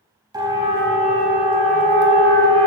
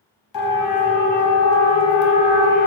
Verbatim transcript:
(no speech)